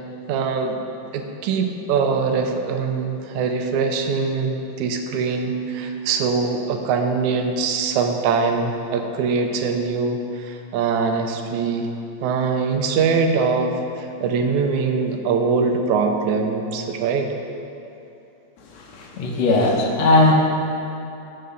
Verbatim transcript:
um, keep uh, ref- um, refreshing the screen, so a convenience sometime uh, creates a new uh, honesty. Uh, instead of removing old problems, right? Yes, and